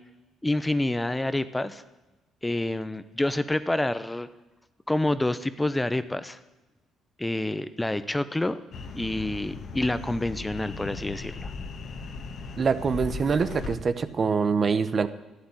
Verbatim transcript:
infinidad de arepas. Em, yo sé preparar como dos tipos de arepas, eh, la de choclo y, y la convencional, por así decirlo. La convencional es la que está hecha con maíz blanco.